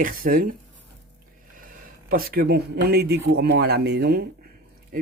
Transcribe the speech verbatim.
personne. Parce que bon, on est des gourmands à la maison.